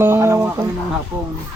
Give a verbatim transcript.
Makalawa kami ng hapon.